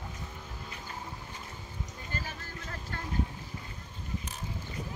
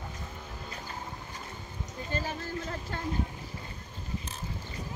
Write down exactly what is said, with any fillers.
Kailangan mo lahat yan.